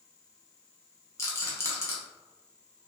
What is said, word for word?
(no speech)